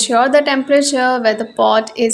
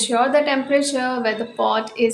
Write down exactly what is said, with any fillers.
Sure the temperature where the pot is